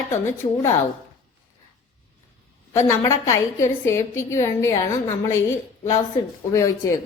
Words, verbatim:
ഒന്ന് ചൂടാവും. അപ്പം നമ്മുടെ കൈക്ക് ഒരു സേഫ്റ്റിക്ക് വേണ്ടിയാണ് നമ്മൾ ഈ ഗ്ലൗസ് ഉപയോഗിച്ചേക്കുന്നത്.